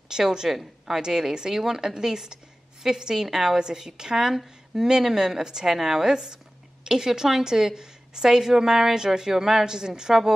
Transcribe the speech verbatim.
children, ideally. So you want at least fifteen hours if you can, minimum of ten hours. If you're trying to save your marriage, or if your marriage is in trouble,